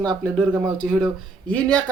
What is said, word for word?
आपल्या दुर्गा मावचे व्हिडिओ येईन.